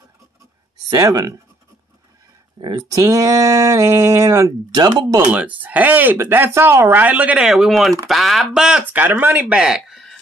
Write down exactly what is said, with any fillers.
Seven. There's ten and double bullets. Hey, but that's all right. Look at there. We won five bucks. Got our money back.